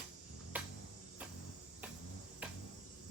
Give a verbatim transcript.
(no speech)